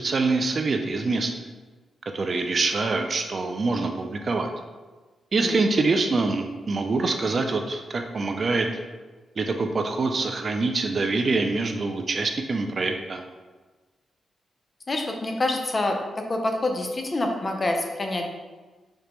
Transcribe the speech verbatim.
специальные советы из местных, которые решают, что можно публиковать. Если интересно, могу рассказать, вот как помогает ли такой подход сохранить доверие между участниками проекта. Знаешь, вот мне кажется, такой подход действительно помогает сохранять